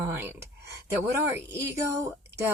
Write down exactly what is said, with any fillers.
mind that what our ego does